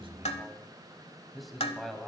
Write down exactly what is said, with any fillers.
This is biological.